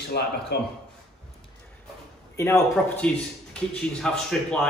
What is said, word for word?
light back on. In our properties, the kitchens have strip lights.